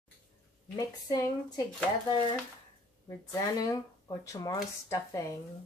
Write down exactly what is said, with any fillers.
Mixing together Redzenu or tomorrow's stuffing.